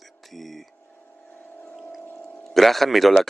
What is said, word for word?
τη... Γκράχαν miró la